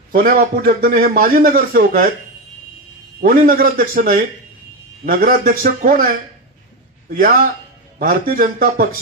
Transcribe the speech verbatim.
सोन्या बापू जगदने हे माजी नगरसेवक आहेत, कोणी नगराध्यक्ष नाहीत. नगराध्यक्ष कोण आहे? या भारतीय जनता पक्ष